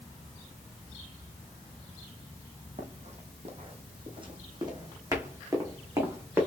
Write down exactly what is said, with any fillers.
(no speech)